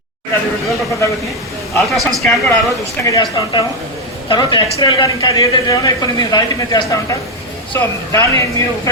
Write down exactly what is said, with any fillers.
రెండు వేల రూపాయలు తగ్గుతుంది. అల్ట్రాసౌండ్ స్కాన్ కూడా ఆ రోజు ఉచితంగా చేస్తూ ఉంటాము. తర్వాత ఎక్స్రేలు కానీ ఇంకా ఏదైతే కొన్ని మీరు రాయితీ మీద చేస్తూ ఉంటాం. సో దాన్ని మీరు